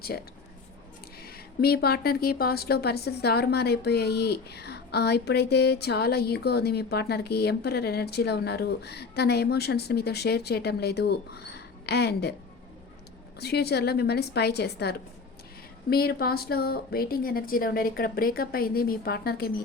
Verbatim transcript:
మీ పార్ట్నర్కి పాస్ట్లో పరిస్థితులు తారుమారైపోయాయి. ఇప్పుడైతే చాలా ఈగో ఉంది మీ పార్ట్నర్కి. ఎంపరర్ ఎనర్జీలో ఉన్నారు. తన ఎమోషన్స్ని మీతో షేర్ చేయటం లేదు. అండ్ ఫ్యూచర్లో మిమ్మల్ని స్పై చేస్తారు. మీరు పాస్ట్లో వెయిటింగ్ ఎనర్జీలో ఉండారు. ఇక్కడ బ్రేకప్ అయింది మీ పార్ట్నర్కి మీ